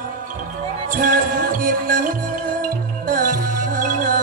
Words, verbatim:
ฉันกินน้ำตา